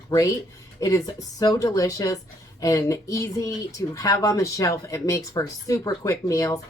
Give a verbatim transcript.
great. It is so delicious and easy to have on the shelf. It makes for super quick meals.